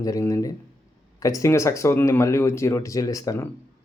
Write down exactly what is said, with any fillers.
జరిగిందండి. ఖచ్చితంగా సక్సెస్ అవుతుంది. మళ్ళీ వచ్చి రొట్టె చెల్లిస్తాను.